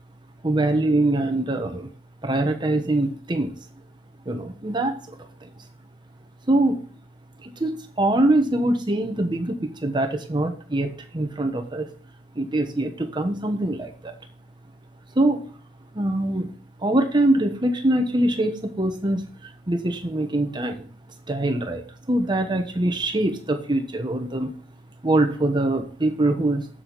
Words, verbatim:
valuing and uh, prioritizing things, you know, that sort of things. So it is always about seeing the bigger picture that is not yet in front of us. It is yet to come, something like that. So, um, over time, reflection actually shapes a person's decision making time style, right? So that actually shapes the future or the world for the people who is